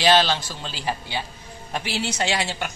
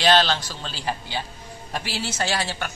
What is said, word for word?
Saya langsung melihat ya. Tapi ini saya hanya praktik